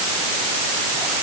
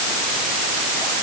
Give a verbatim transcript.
(no speech)